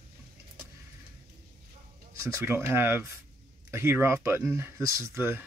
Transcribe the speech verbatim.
Since we don't have a heater off button, this is the